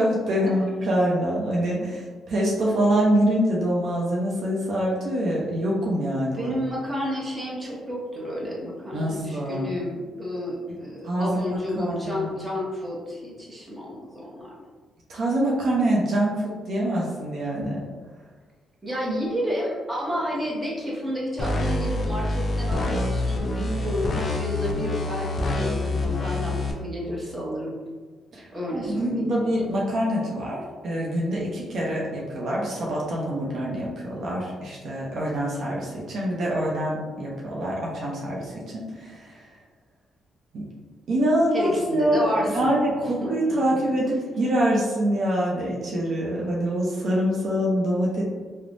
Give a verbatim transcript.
Köfte, makarna, hani pesto falan girince de o malzeme sayısı artıyor ya, yokum yani Benim orada. makarna şeyim çok yoktur, öyle makarna Asla. düşkünlüğüm. Bu e, Taze abur cubur, junk, makarna. junk food hiç işim olmaz onlarla. Taze makarnaya junk food diyemezsin yani. Ya yerim ama hani de ki Funda hiç aklına gelir marketten alır mısın bilmiyorum. Yılda bir belki alırım, pazardan aklıma gelirse alırım. Öyle söyleyeyim. Burada bir makarnacı var. Ee, günde iki kere yapıyorlar. Sabahtan hamurlarını yapıyorlar. İşte öğlen servisi için. Bir de öğlen yapıyorlar. Akşam servisi için. Her İnanılmaz ikisinde de ya. varsın. Yani kokuyu takip edip girersin yani içeri. Hani o sarımsağın, domates